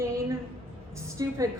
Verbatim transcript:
stupid